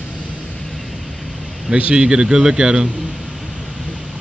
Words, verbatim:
Make sure you get a good look at them.